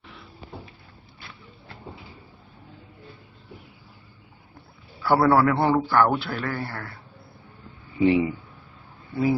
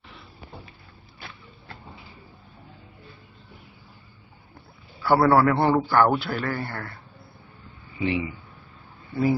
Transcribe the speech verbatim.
เข้าไปนอนในห้องลูกสาวเฉยเลยฮะนิ่งนิ่ง